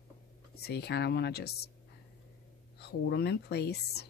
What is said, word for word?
So you kind of want to just hold them in place.